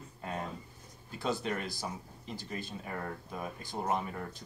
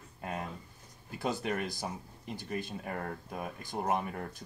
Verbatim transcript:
and because there is some integration error, the accelerometer to